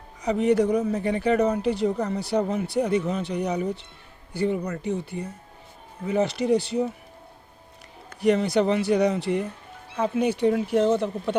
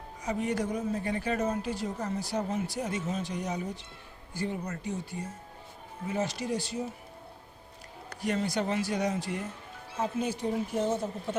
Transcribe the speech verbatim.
अब ये देख लो मैकेनिकल एडवांटेज जो कि हमेशा वन से अधिक होना चाहिए ऑलवेज, इसी प्रॉपर्टी होती है। वेलोसिटी रेशियो ये हमेशा वन से ज़्यादा होना चाहिए। आपने एक्सपेरिमेंट किया होगा तो आपको पता